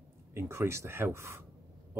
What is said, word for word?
increase the health